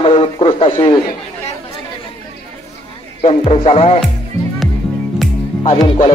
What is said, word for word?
उत्कृष्ट अशी एंट्री चालू आहे. अजून